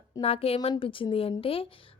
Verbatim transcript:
నాకేమనిపించింది అంటే